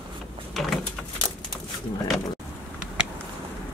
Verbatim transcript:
(no speech)